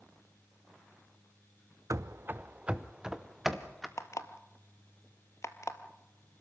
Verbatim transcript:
(no speech)